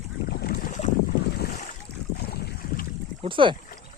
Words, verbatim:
উঠছে